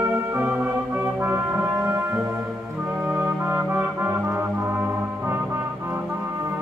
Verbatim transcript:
(no speech)